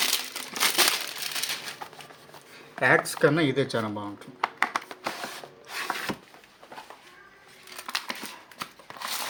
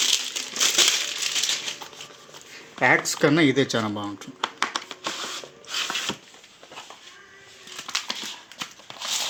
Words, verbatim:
Ads కన్నా ఇదే చాలా బాగుంటుంది.